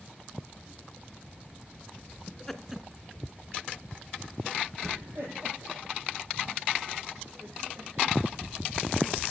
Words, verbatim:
(no speech)